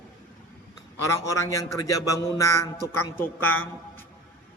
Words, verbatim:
orang-orang yang kerja bangunan, tukang-tukang,